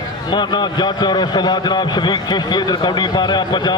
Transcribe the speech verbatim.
माना जाट और उस तो बाद जनाब शफीक चिश्ती इधर कौड़ी पा रहा पंजाब